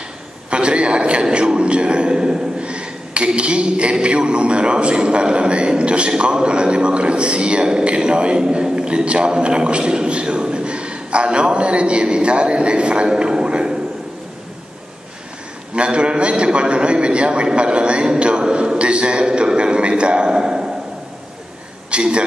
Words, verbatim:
Potrei anche aggiungere che chi è più numeroso in Parlamento, secondo la democrazia che noi leggiamo nella Costituzione, ha l'onere di evitare le fratture. Naturalmente quando noi vediamo il Parlamento deserto per metà, ci interessa